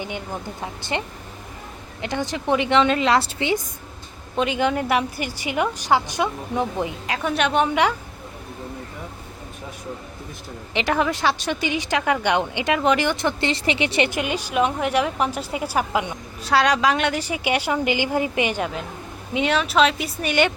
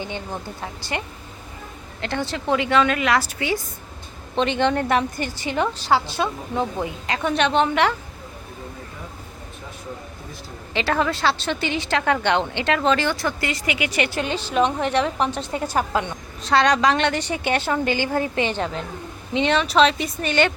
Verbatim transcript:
এর মধ্যে থাকছে। এটা হচ্ছে পরিগাউনের লাস্ট পিস। পরিগাউনের দাম ছিল সাতশো নব্বই। এখন যাব আমরা, এটা হবে সাতশো তিরিশ টাকার গাউন। এটার বডিও ছত্রিশ থেকে ছেচল্লিশ, লং হয়ে যাবে পঞ্চাশ থেকে ছাপ্পান্ন। সারা বাংলাদেশে ক্যাশ অন ডেলিভারি পেয়ে যাবেন। মিনিমাম ছয় পিস নিলে